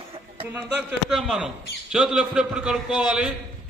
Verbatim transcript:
ఇప్పుడు మన దాకా చెప్పాం మనం. చేతులు ఎప్పుడెప్పుడు కడుక్కోవాలి,